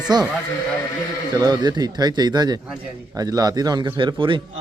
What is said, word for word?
ਚਲੋ ਵਧੀਆ ਠੀਕ ਠਾਕ ਚਾਹੀਦਾ ਜੇ ਅੱਜ ਲਾਤੀ ਰੌਣਕ ਫਿਰ ਪੂਰੀ